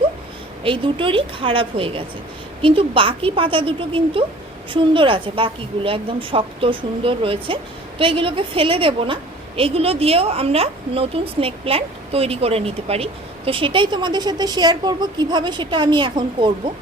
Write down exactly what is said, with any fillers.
এই দুটোরই খারাপ হয়ে গেছে, কিন্তু বাকি পাতা দুটো কিন্তু সুন্দর আছে, বাকিগুলো একদম শক্ত সুন্দর রয়েছে। তো এগুলোকে ফেলে দেব না, এগুলো দিয়েও আমরা নতুন স্নেক প্ল্যান্ট তৈরি করে নিতে পারি। তো সেটাই তোমাদের সাথে শেয়ার করব কিভাবে সেটা আমি এখন করব।